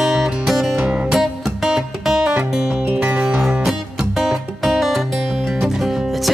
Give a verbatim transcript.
(no speech)